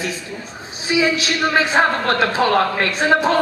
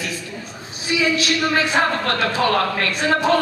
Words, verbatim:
See, and she makes half of what the Pollock makes, and the Pollock